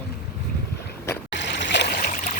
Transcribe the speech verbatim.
(no speech)